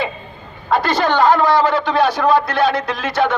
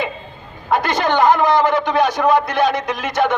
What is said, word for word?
अतिशय लहान वयामध्ये तुम्ही आशीर्वाद दिले आणि दिल्लीच्या